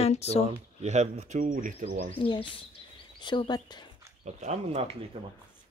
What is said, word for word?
And so one. You have two little ones. Yes. So, but. But I'm not little one.